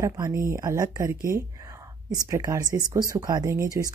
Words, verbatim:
पानी अलग करके इस प्रकार से इसको सुखा देंगे। जो